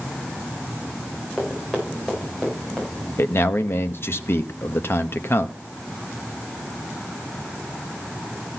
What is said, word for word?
It now remains to speak of the time to come.